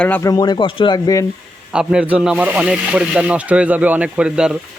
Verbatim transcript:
কারণ আপনি মনে কষ্ট রাখবেন, আপনার জন্য আমার অনেক খরিদ্দার নষ্ট হয়ে যাবে, অনেক খরিদ্দার